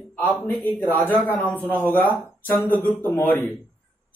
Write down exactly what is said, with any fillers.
आपने एक राजा का नाम सुना होगा, चंद्रगुप्त मौर्य।